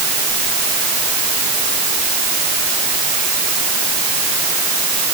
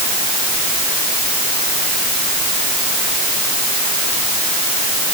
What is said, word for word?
(no speech)